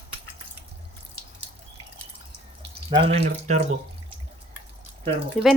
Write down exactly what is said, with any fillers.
Lalo na yung turbo. Turbo.